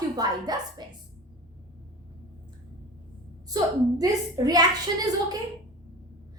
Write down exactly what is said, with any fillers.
occupy the space. So this reaction is okay.